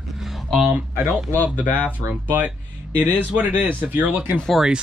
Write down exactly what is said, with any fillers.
Um, I don't love the bathroom, but it is what it is. If you're looking for a